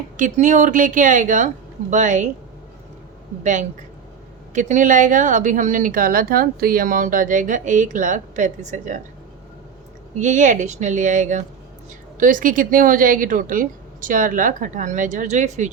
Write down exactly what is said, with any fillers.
कितनी और लेके आएगा बाय बैंक, कितनी लाएगा अभी हमने निकाला था, तो ये अमाउंट आ जाएगा एक लाख पैंतीस हज़ार। ये ये एडिशनली आएगा, तो इसकी कितनी हो जाएगी टोटल चार लाख अट्ठानवे हज़ार जो ये फ्यूचर